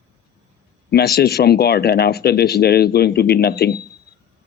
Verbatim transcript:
message from God, and after this there is going to be nothing.